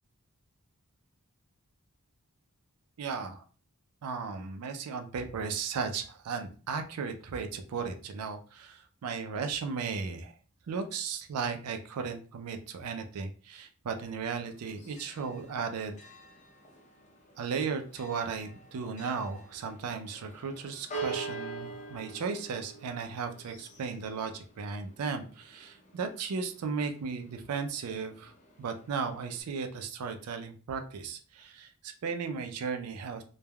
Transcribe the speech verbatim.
Yeah, um, messy on paper is such an accurate way to put it, you know. My resume looks like I couldn't commit to anything, but in reality, each role added a layer to what I do now. Sometimes recruiters question my choices, and I have to explain the logic behind them. That used to make me defensive, but now I see it as storytelling practice. Explaining my journey helps